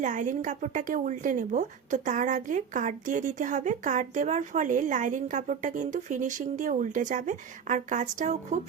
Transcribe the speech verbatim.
Lining কাপড়টাকে উল্টে নেব। তো তার আগে কাট দিয়ে দিতে হবে। কাট দেওয়ার ফলে লাইলিন কাপড়টা কিন্তু ফিনিশিং দিয়ে উল্টে যাবে আর কাজটাও খুব